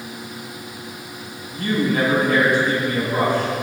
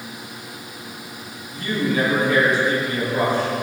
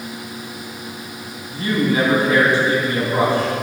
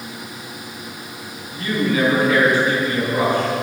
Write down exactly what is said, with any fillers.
You never cared to give me a brush.